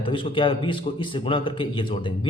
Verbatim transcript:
तो इसको क्या, बीस को इससे गुणा करके ये जोड़ देंगे।